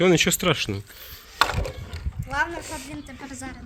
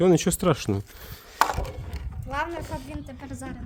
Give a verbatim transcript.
Все, нічого страшного. Главное, щоб він тепер зараз